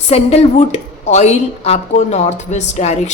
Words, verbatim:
sandalwood oil आपको north west direction